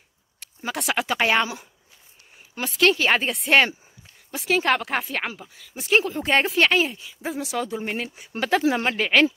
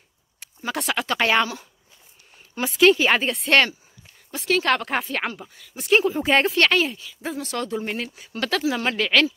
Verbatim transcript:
ما كسعته قيامه مسكينك أديك سام مسكينك أبا كافي عنبا مسكينك وحكاية في عينه دد ما صادوا المنين بددنا مدعين